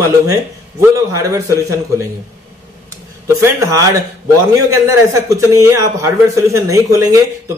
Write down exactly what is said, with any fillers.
मालूम है वो लोग हार्डवेयर सोल्यूशन खोलेंगे। तो फ्रेंड हार्ड बोर्नियो के अंदर ऐसा कुछ नहीं है, आप हार्डवेयर सोल्यूशन नहीं खोलेंगे तो